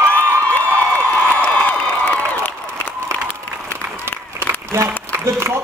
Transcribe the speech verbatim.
Yeah, the top